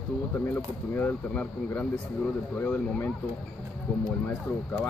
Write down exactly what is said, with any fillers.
Tuvo también la oportunidad de alternar con grandes figuras del toreo del momento, como el maestro Caballo.